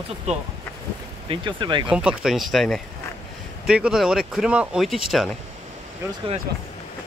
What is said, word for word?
ちょっと勉強すればいいか。コンパクトにしたいね。ということで俺車置いてきちゃうね。よろしくお願いします。